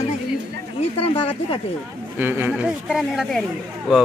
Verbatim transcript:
ഈ ഇത്രയും ഭാഗത്ത് കട്ട് ചെയ്യും, ഇത്ര നീളത്തെ ആയിരിക്കും.